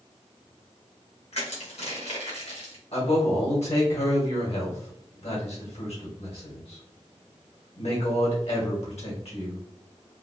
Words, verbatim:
Above all, take care of your health. That is the first of blessings. May God ever protect you.